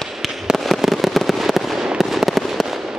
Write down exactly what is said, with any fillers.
(no speech)